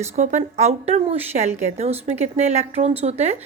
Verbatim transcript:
इसको अपन outer most shell कहते हैं। उसमें कितने इलेक्ट्रॉन्स होते हैं?